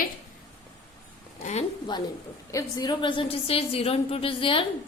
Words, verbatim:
and one input. If zero present state, zero input is there,